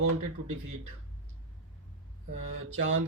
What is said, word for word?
wanted to defeat uh, Chand